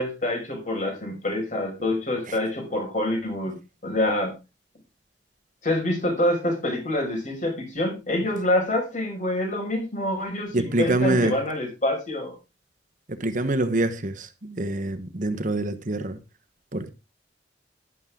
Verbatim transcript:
está hecho por las empresas, todo hecho está hecho por Hollywood. O sea, si has visto todas estas películas de ciencia ficción, ellos las hacen, güey, es lo mismo. Ellos Y inventan y explícame, van al espacio. explícame los viajes eh, dentro de la Tierra. Por-